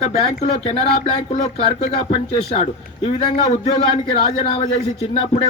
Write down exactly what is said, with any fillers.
బ్యాంకులో కెనరా బ్యాంకులో క్లర్క్ గా పనిచేశాడు. ఈ విధంగా ఉద్యోగానికి రాజీనామా చేసి చిన్నప్పుడే